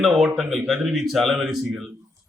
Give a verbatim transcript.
ஓட்டங்கள், கதிர்வீச்சு அலைவரிசைகள்